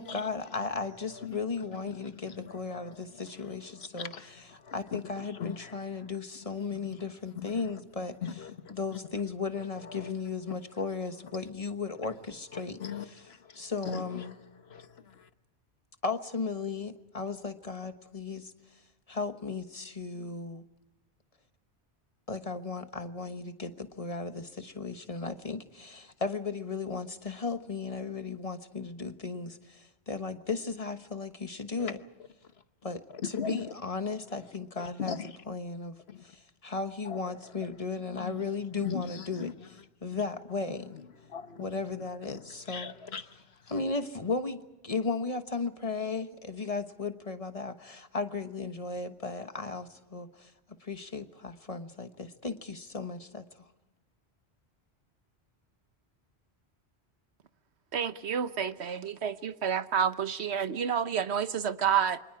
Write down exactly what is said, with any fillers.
God, I, I just really want you to get the glory out of this situation. So I think I had been trying to do so many different things, but those things wouldn't have given you as much glory as what you would orchestrate. So um, ultimately, I was like, God, please help me to, like, I want, I want you to get the glory out of this situation. And I think everybody really wants to help me, and everybody wants me to do things. They're like, this is how I feel like you should do it. But to be honest, I think God has a plan of how he wants me to do it, and I really do want to do it that way, whatever that is. So, I mean, if when we if, when we have time to pray, if you guys would pray about that, I'd greatly enjoy it. But I also appreciate platforms like this. Thank you so much. That's all. Thank you, Faith Baby. Thank you for that powerful share. And you know, the anointings of God